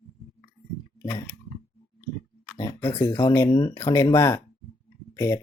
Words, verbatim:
นะนะก็คือเขาเน้นเขาเน้นว่าเพจ